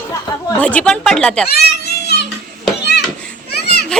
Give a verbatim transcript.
भजी पण पडला त्यात.